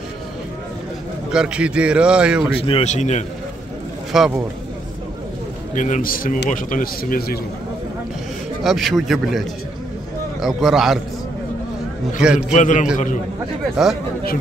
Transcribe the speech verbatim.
كركي دايره يا وليدي خمسمية وعشرين ألف فابور قلنا من ستمية واش عطينا ستمية زيتون بشويه بلاتي او كره عرض البوادر المخرجون ها